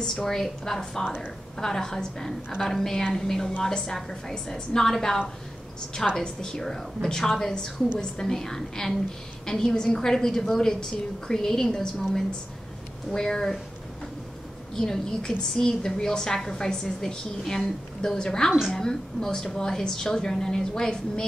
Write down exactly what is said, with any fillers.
A story about a father, about a husband, about a man who made a lot of sacrifices, not about Chavez the hero, but Chavez who was the man. And, and he was incredibly devoted to creating those moments where, you know, you could see the real sacrifices that he and those around him, most of all his children and his wife, made.